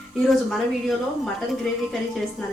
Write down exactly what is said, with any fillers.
ఈరోజు మన వీడియోలో మటన్ గ్రేవీ కర్రీ చేస్తున్నాను.